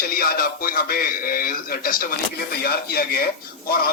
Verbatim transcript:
चलिए आज आपको यहाँ पे टेस्टिमनी के लिए तैयार किया गया है और